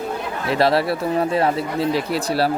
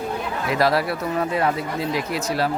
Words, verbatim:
এই দাদাকে তোমাদের আগের দিন দেখিয়েছিলাম,